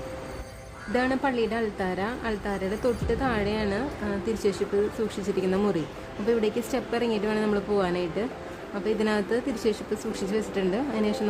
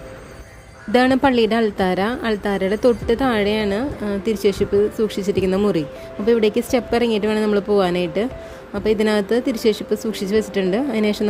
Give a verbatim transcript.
ഇതാണ് പള്ളിയുടെ അൾത്താര. അൾത്താരയുടെ തൊട്ട് താഴെയാണ് തിരുശേഷിപ്പ് സൂക്ഷിച്ചിരിക്കുന്ന മുറി. അപ്പോൾ ഇവിടേക്ക് സ്റ്റെപ്പ് ഇറങ്ങിയിട്ട് വേണം നമ്മൾ പോകാനായിട്ട്. അപ്പോൾ ഇതിനകത്ത് തിരുശേഷിപ്പ് സൂക്ഷിച്ച് വെച്ചിട്ടുണ്ട്. അതിനുശേഷം